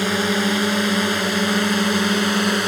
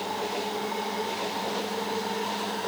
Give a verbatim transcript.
(no speech)